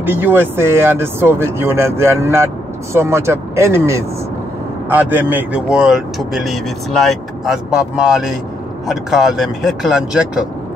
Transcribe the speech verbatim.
The U S A and the Soviet Union, they are not so much of enemies as they make the world to believe. It's like, as Bob Marley had called them, Jekyll and Jekyll.